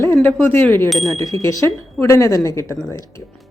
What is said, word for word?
എൻ്റെ പുതിയ വീഡിയോയുടെ നോട്ടിഫിക്കേഷൻ ഉടനെ തന്നെ കിട്ടുന്നതായിരിക്കും.